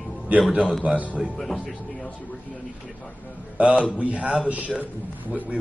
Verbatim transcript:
Yeah, we're done with Glass Fleet. But is there something else you're working on you can't talk about? Uh, we have a show. We, we